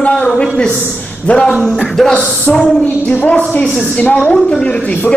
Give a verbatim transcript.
and I are a witness. There are, there are so many divorce cases in our own community. Forget